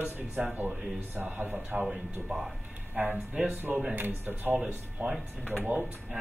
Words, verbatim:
First example is uh, Khalifa Tower in Dubai, and their slogan is the tallest point in the world.